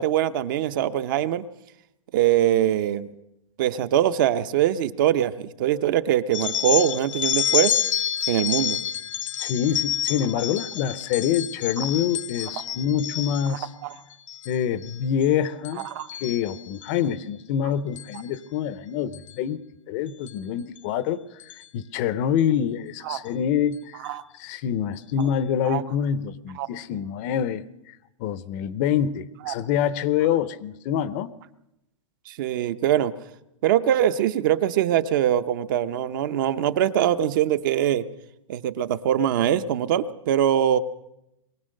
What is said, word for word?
buena también, esa Oppenheimer. Eh, pese a todo, o sea, eso es historia, historia, historia que, que marcó un antes y un después en el mundo. Sí, sí. Sin embargo, la, la serie de Chernobyl es mucho más eh, vieja que Oppenheimer. Si no estoy mal, Oppenheimer es como del año dos mil veintitrés, dos mil veinticuatro, y Chernobyl, esa serie, si no estoy mal, yo la vi como en el dos mil diecinueve, dos mil veinte. Esa es de H B O, si no estoy mal, ¿no? Sí, que bueno, creo que sí, sí, creo que sí es de H B O como tal. No, no, no, no he prestado atención de qué este, plataforma es como tal, pero